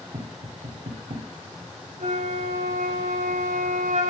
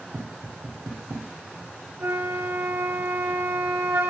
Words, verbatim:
(no speech)